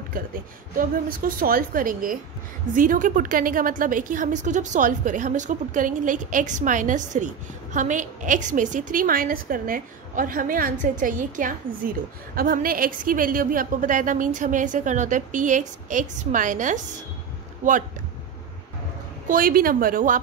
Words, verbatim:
कर दें। तो अब हम इसको सॉल्व करेंगे। ज़ीरो के पुट करने का मतलब है कि हम इसको जब सॉल्व करें हम इसको पुट करेंगे लाइक एक्स माइनस थ्री, हमें एक्स में से थ्री माइनस करना है और हमें आंसर चाहिए क्या, ज़ीरो। अब हमने एक्स की वैल्यू भी आपको बताया था, मीन्स हमें ऐसे करना होता है P x x minus what, कोई भी नंबर हो वो आप